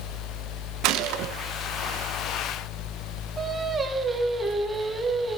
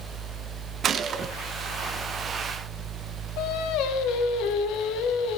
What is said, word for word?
(no speech)